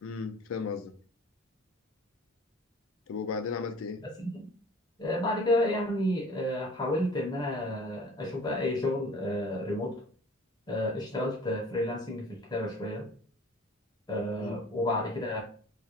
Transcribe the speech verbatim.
امم فاهم قصدك. طب وبعدين عملت ايه؟ بس آه، بعد كده يعني آه، حاولت ان انا اشوف بقى اي شغل آه، ريموت. آه، اشتغلت فريلانسنج في الكتابة شوية. حلو. آه، وبعد كده